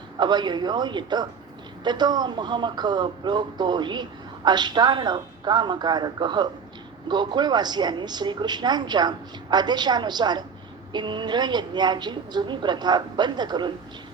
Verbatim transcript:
अवययो यत ततो महमख प्रोक्तो ही अष्टार्ण कामकारकः. गोकुळवासियांनी श्रीकृष्णांच्या आदेशानुसार इंद्रयज्ञाची जुनी प्रथा बंद करून